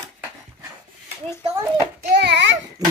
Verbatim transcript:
We don't need this.